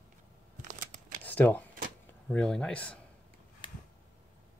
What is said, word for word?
Still really nice.